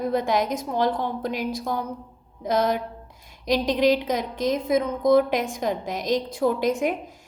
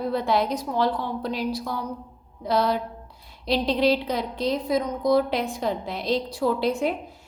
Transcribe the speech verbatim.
भी बताया कि स्मॉल कंपोनेंट्स को हम इंटीग्रेट करके फिर उनको टेस्ट करते हैं। एक छोटे से